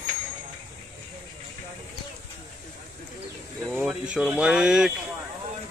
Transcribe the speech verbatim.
Oh, Kishore Mike.